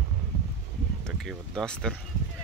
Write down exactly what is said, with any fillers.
Такий от дастер.